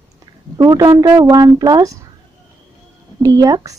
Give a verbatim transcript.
root under one plus dx